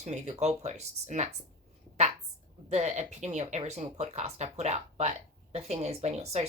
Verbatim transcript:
to move your goalposts. And that's that's the epitome of every single podcast I put out. But the thing is, when you're so